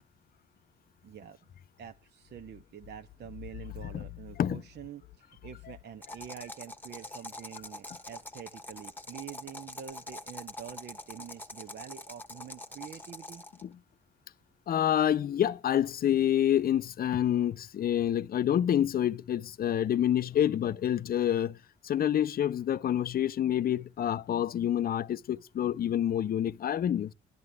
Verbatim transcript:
Yeah, absolutely. That's the million dollar uh, question. If an A I can create something aesthetically pleasing, does, the, uh, does it diminish the value of human creativity? Uh, yeah, I'll say in and uh, like I don't think so. It it's uh, diminish it, but it uh, certainly shifts the conversation. Maybe it uh, allows human artists to explore even more unique avenues.